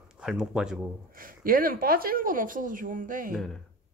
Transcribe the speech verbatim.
발목 빠지고. 얘는 빠지는 건 없어서 좋은데. 네네.